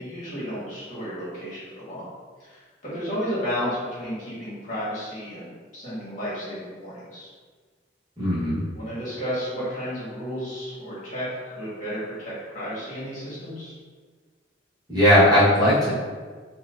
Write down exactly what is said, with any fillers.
They usually don't store your location for long. But there's always a balance between keeping privacy and sending life saving warnings. Hmm. Want to discuss what kinds of rules or tech could better protect privacy in these systems? Yeah, I'd like to